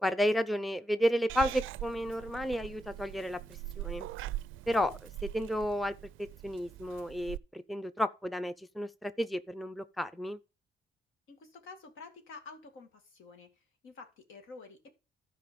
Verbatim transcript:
Guarda, hai ragione, vedere le pause come normali aiuta a togliere la pressione. Però se tendo al perfezionismo e pretendo troppo da me, ci sono strategie per non bloccarmi? In questo caso pratica autocompassione, infatti errori e